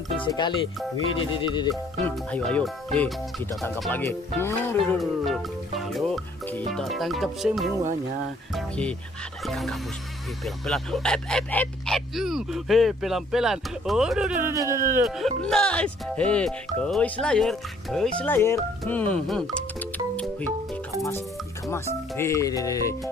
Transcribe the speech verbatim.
sekali. Wih, di, di, di, di. Hmm, ayo, ayo, eh, kita tangkap lagi. Hmm, ayo, kita tangkap semuanya. Hei, ada ikan gabus. Hei, pelan-pelan. Ep, ep, ep, ep. Hmm, hei, pelan-pelan. Oh, duh, duh, duh, duh, duh. Nice. Hei, koi slayer, koi slayer. Hmm, hmm. Wih, ikan mas, ikan mas. Hei, hei, hei.